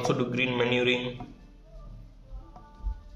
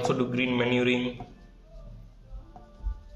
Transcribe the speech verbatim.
Also do green manuring.